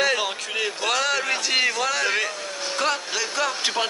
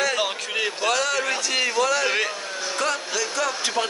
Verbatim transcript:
Enculé, voilà Luigi, voilà. Avez... Quoi Quoi Tu parles